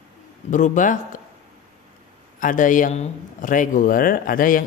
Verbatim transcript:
berubah, ada yang regular, ada yang